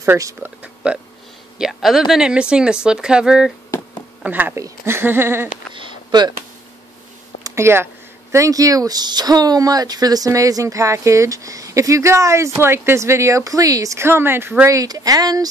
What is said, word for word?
first book. But yeah, other than it missing the slipcover, I'm happy. But yeah, thank you so much for this amazing package. If you guys like this video, please comment, rate, and